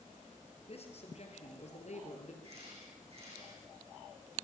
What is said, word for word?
This subjection was the labor of the